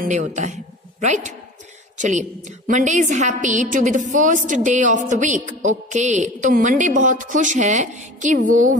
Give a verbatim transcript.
Monday होता है, right right? चलिए, Monday is happy to be the first day of the week. Okay, तो Monday बहुत खुश है कि वो